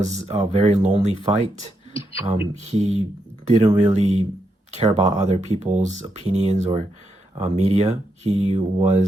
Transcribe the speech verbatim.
It was a very lonely fight. Um, he didn't really care about other people's opinions or uh, media. He was